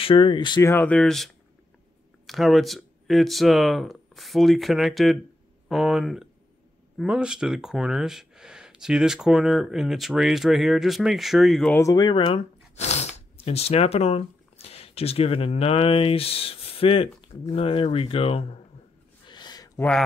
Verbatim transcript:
Sure, you see how there's how it's it's uh fully connected on most of the corners. See this corner and it's raised right here. Just make sure you go all the way around and snap it on. Just give it a nice fit. There we go. Wow.